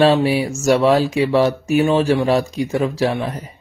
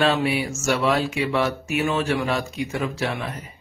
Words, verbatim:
में ज़वाल के बाद तीनों जमरात की तरफ जाना है।